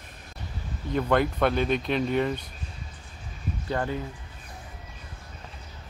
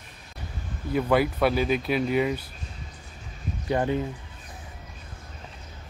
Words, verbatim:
ये वाइट वाले देखिए डियर्स, प्यारे हैं।